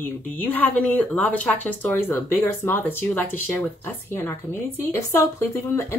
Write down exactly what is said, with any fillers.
You, do you have any law of attraction stories, big or small, that you would like to share with us here in our community? If so, please leave them in